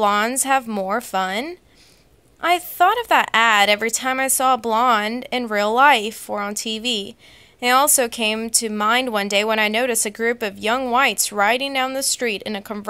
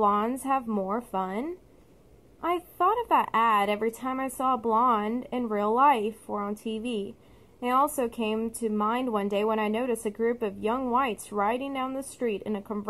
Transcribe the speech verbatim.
blondes have more fun? I thought of that ad every time I saw a blonde in real life or on T V. It also came to mind one day when I noticed a group of young whites riding down the street in a convertible